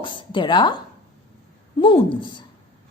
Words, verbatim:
there are moons.